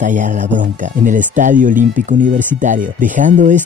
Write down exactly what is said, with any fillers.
estallar la bronca en el Estadio Olímpico Universitario, dejando este